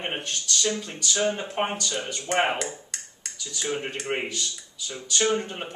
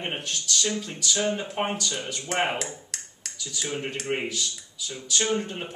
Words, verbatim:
I'm going to just simply turn the pointer as well to two hundred degrees. So two hundred on the